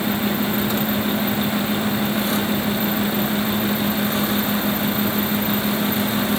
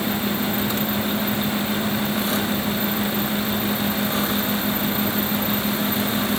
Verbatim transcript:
(no speech)